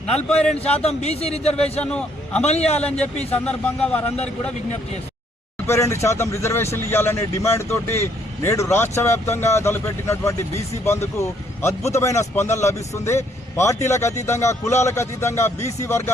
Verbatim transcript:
నలభై రెండు శాతం బీసీ రిజర్వేషన్ అమలు చేయాలని చెప్పి సందర్భంగా వారందరికీ కూడా విజ్ఞప్తి చేస్తారు. నలభై రెండు శాతం రిజర్వేషన్లు ఇవ్వాలనే డిమాండ్ తోటి నేడు రాష్ట్ర వ్యాప్తంగా తలపెట్టినటువంటి బీసీ బంద్కు అద్భుతమైన స్పందన లభిస్తుంది. పార్టీలకు అతీతంగా, కులాలకు అతీతంగా బీసీ వర్గాల